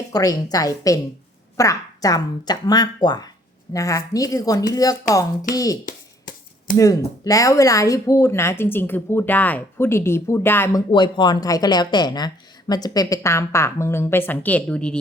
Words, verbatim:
เกรงใจเป็นประจำจะมากกว่านะคะนี่คือคนที่เลือกกองที่หนึ่งแล้วเวลาที่พูดนะจริงๆคือพูดได้พูดดีๆพูดได้มึงอวยพรใครก็แล้วแต่นะมันจะเป็นไปตามปากมึงนึงไปสังเกตดูดีๆ